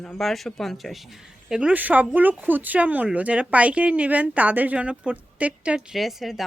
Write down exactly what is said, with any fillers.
বারোশো পঞ্চাশ। এগুলো সবগুলো খুচরা মূল্য, যারা পাইকারি নেবেন তাদের জন্য প্রত্যেকটা ড্রেসের দাম